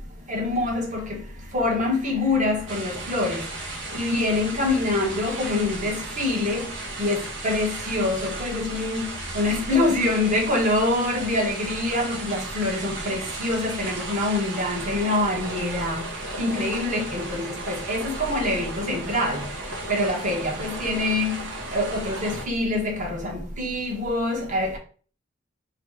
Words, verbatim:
hermosas porque forman figuras con las flores y vienen caminando como en un desfile y es precioso, pues es un, una explosión de color, de alegría, porque las flores son preciosas, tenemos una abundancia y una variedad increíble. Entonces pues ese es como el evento central, pero la feria pues tiene otros desfiles de carros antiguos.